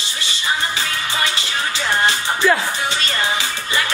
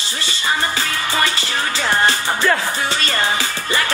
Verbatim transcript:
Swish, I'm a three-point shooter. A yeah. Like